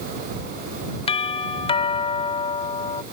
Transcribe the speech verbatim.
(no speech)